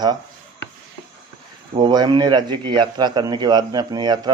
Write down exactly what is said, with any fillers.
था, वो बोहेमियन राज्य की यात्रा करने के बाद में अपनी यात्रा